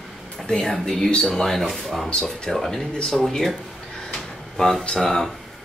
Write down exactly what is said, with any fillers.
they have the use and line of um, Sofitel amenities over here, but uh,